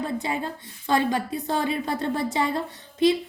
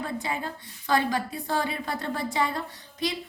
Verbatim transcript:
बच जाएगा, सॉरी बत्तीस सौ ऋण पत्र बच जाएगा। फिर